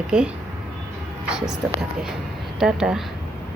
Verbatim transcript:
সুস্থ থাকে। টাটা।